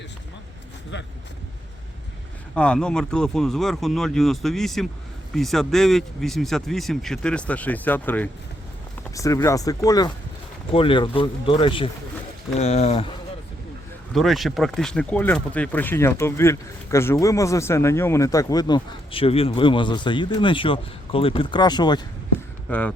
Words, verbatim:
Зверху. А, номер телефону зверху нуль дев'яносто вісім п'ятдесят дев'ять вісімдесят вісім чотириста шістдесят три. Сріблястий колір. Колір, до, до речі, е, до речі, практичний колір, по тій причині автомобіль, кажу, вимазався, на ньому не так видно, що він вимазався. Єдине, що коли підкрашувати, е,